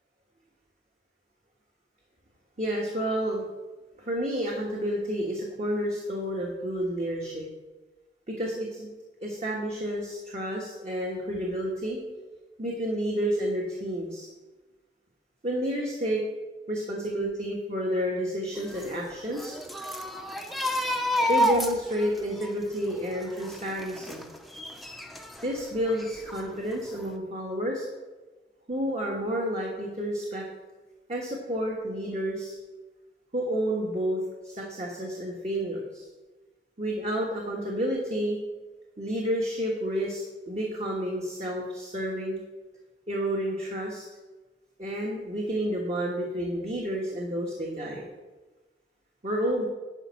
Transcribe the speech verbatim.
Yes, well, for me, accountability is a cornerstone of good leadership because it establishes trust and credibility between leaders and their teams. When leaders take responsibility for their decisions and actions, they demonstrate integrity and transparency. This builds confidence among followers who are more likely to respect and support leaders who own both successes and failures. Without accountability, leadership risks becoming self serving, eroding trust, and weakening the bond between leaders and those they guide. Moreover,